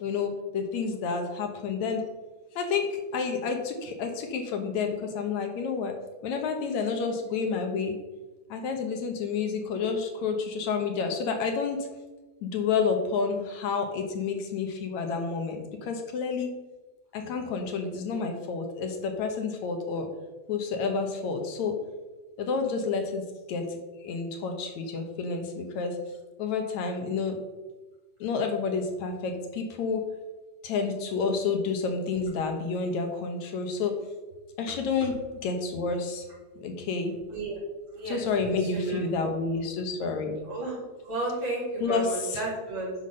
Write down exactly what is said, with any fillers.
you know, the things that happened. Then I think I, I took it, I took it from them because I'm like, you know what? Whenever things are not just going my way, I tend to listen to music or just scroll through social media so that I don't dwell upon how it makes me feel at that moment. Because clearly I can't control it. It's not my fault. It's the person's fault or whosoever's fault. So you don't just let it get in touch with your feelings because over time, you know, not everybody is perfect. People tend to also do some things that are beyond their control. So I shouldn't get worse. Okay. Yeah. So Yeah. sorry it made you feel that way. So sorry. Well, well, thank you very much. Plus, That was